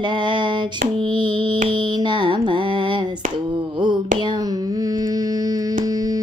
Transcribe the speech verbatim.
लक्ष्मी नमस्तुभ्यं।